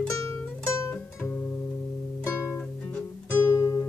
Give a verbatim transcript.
(no speech)